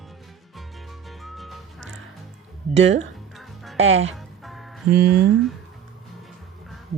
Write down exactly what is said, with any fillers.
D E N